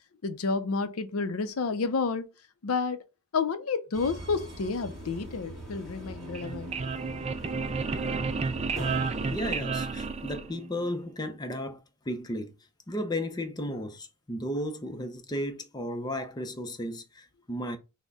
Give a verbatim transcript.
The job market will resol- evolve, but uh, only those who stay updated will remain relevant. Yeah, yes. The people who can adapt quickly will benefit the most. Those who hesitate or lack resources might